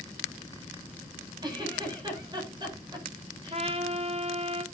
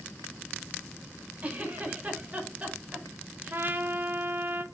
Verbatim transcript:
(no speech)